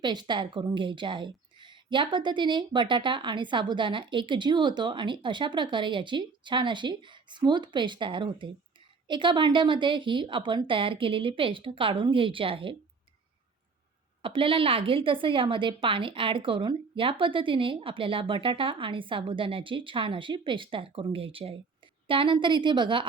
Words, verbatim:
Paste तयार करून घ्यायची आहे. या पद्धतीने बटाटा आणि साबुदाणा एकजीव होतो आणि अशा प्रकारे याची छान अशी स्मूथ पेस्ट तयार होते. एका भांड्यामध्ये ही आपण तयार केलेली पेस्ट काढून घ्यायची आहे. आपल्याला लागेल तसं यामध्ये पाणी ॲड करून या पद्धतीने आपल्याला बटाटा आणि साबुदाण्याची छान अशी पेस्ट तयार करून घ्यायची आहे. त्यानंतर इथे बघा